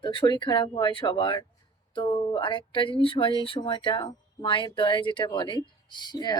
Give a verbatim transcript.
তো শরীর খারাপ হয় সবার। তো আরেকটা জিনিস হয় এই সময়টা মায়ের দয়ায় যেটা বলে সে